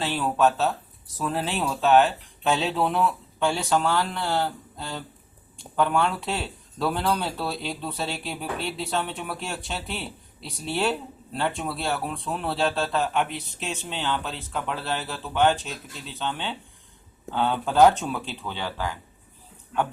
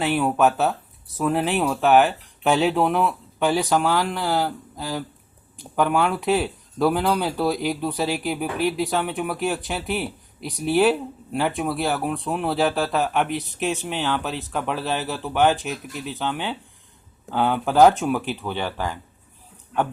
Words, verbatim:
नहीं हो पाता, शून्य नहीं होता है। पहले दोनों पहले समान परमाणु थे डोमिनो में, तो एक दूसरे के विपरीत दिशा में चुंबकीय अक्षें थी, इसलिए नेट चुंबकीय आघूर्ण शून्य हो जाता था। अब इस केस में यहाँ पर इसका बढ़ जाएगा तो बाह्य क्षेत्र की दिशा में पदार्थ चुंबकित हो जाता है।